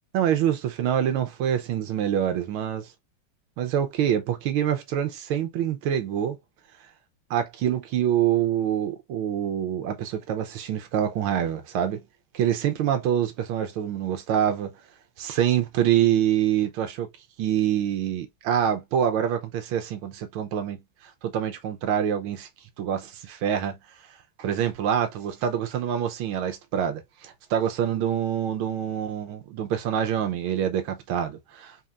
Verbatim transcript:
Não, é justo, o final ele não foi assim dos melhores, mas, mas é ok, é porque Game of Thrones sempre entregou aquilo que o, o, a pessoa que estava assistindo ficava com raiva, sabe? Que ele sempre matou os personagens que todo mundo gostava, sempre tu achou que, ah, pô, agora vai acontecer assim, acontecer totalmente, totalmente contrário e alguém se- que tu gosta se ferra. Por exemplo, ah, tu gosta- tá gostando de uma mocinha, ela é estuprada. Tu tá gostando de um, de um, de um personagem homem, ele é decapitado.